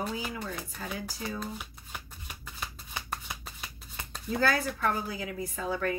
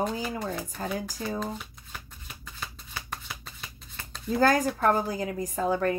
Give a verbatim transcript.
going, where it's headed to. You guys are probably going to be celebrating